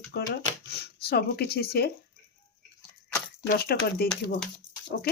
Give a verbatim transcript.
कर सब किछि से नष्ट कर देथिबो। ओके